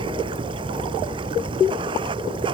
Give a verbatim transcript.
(no speech)